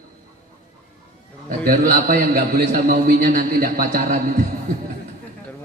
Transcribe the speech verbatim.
Tadarul apa yang nggak boleh sama uminya nanti tidak pacaran itu.